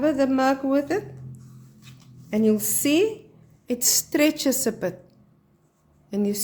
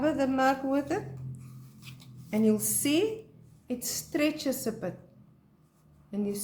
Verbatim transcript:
the mug with it, and you'll see it stretches a bit. And you